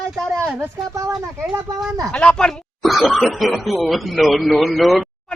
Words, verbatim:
તારે રસકા પાવાના કૈડા પાવાના અલા પણ નો નો નો